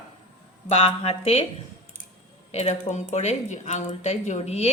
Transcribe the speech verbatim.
বাঁ হাতে এরকম করে আঙুলটা জড়িয়ে